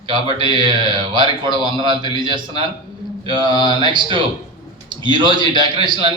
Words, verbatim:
కాబట్టి వారికి కూడా వందనాలు తెలియజేస్తున్నాను. నెక్స్ట్ ఈరోజు ఈ డెకరేషన్